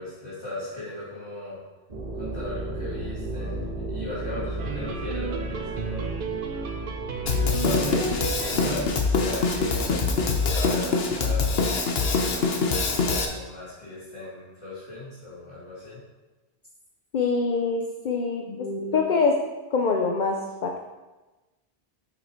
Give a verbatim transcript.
pues le estás queriendo como contar algo que viste y básicamente es porque no quieres, ¿no? Es como... más que estén close friends o algo así. Sí, sí, pues creo que es como lo más factible.